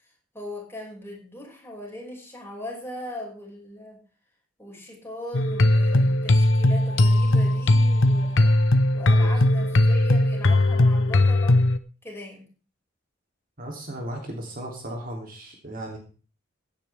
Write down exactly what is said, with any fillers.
هو كان بتدور حوالين الشعوذة وال... والشيطان و- وتشكيلات غريبة دي و... وألعاب نفسية بيلعبها مع البطلة كده يعني. بص انا معاكي، بس انا بصراحه مش يعني